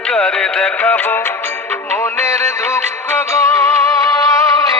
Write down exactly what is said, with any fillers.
কারে দেখাবো মনের দুঃখ গো।